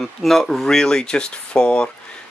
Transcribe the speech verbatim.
Not really just for